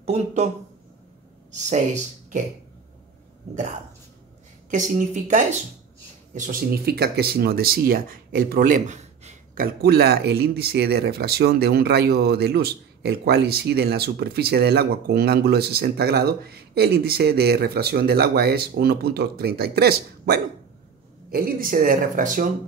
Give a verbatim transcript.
punto seis ¿qué? grados. ¿Qué significa eso? Eso significa que si nos decía el problema, calcula el índice de refracción de un rayo de luz, el cual incide en la superficie del agua con un ángulo de sesenta grados, el índice de refracción del agua es uno punto treinta y tres. Bueno, el índice de refracción